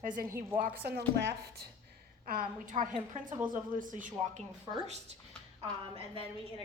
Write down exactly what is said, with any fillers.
as in he walks on the left. Um, we taught him principles of loose leash walking first, um, and then we